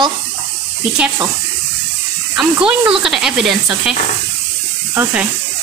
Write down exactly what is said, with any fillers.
Be careful. I'm going to look at the evidence, okay? Okay.